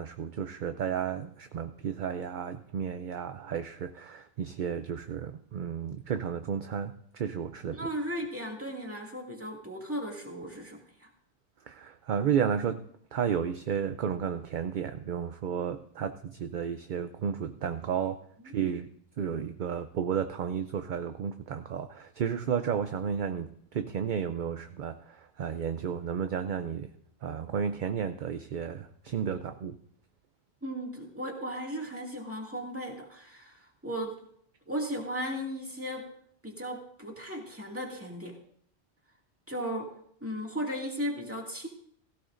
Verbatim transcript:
书，就是大家什么披萨呀、意面呀，还是一些就是嗯正常的中餐，这是我吃的比较。那么瑞典对你来说比较独特的食物是什么呀？啊，瑞典来说，它有一些各种各样的甜点，比方说它自己的一些公主蛋糕，是一就有一个薄薄的糖衣做出来的公主蛋糕。其实说到这儿，我想问一下，你对甜点有没有什么呃研究？能不能讲讲你啊、呃、关于甜点的一些心得感悟？嗯，我我还是很喜欢烘焙的。我我喜欢一些比较不太甜的甜点，就嗯或者一些比较轻